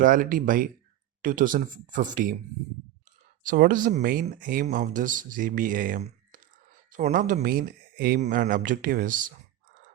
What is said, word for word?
reality by two thousand fifty. So what is the main aim of this C B A M? So one of the main aim and objective is